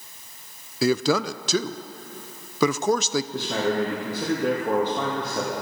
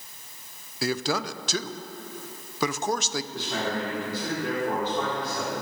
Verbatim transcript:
They have done it, too. But of course they... This matter may be considered, therefore, as finally settled.